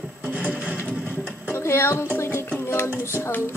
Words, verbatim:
Okay, I don't think I can go on this house.